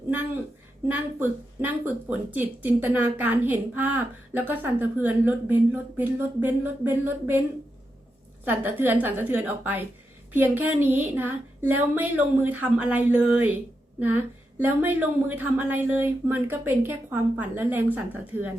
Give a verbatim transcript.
นั่งนั่งฝึกนั่งฝึกฝนจิตจินตนาการเห็นภาพแล้วก็สั่นสะเทือนรถเบนซ์รถเบนซ์รถเบนซ์รถเบนซ์รถเบนซ์สั่นสะเทือนสั่นสะเทือนออกไปเพียงแค่นี้นะแล้วไม่ลงมือทำอะไรเลยนะแล้วไม่ลงมือทำอะไรเลยมันก็เป็นแค่ความฝันและแรงสั่นสะเทือน